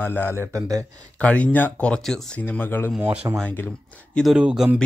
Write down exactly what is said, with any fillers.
ലാലേട്ടൻ്റെ കഴിഞ്ഞ കുറച്ച് സിനിമകൾ മോശമായെങ്കിലും ഇതൊരു ഗംഭീര